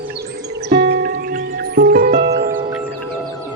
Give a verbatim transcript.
(no speech)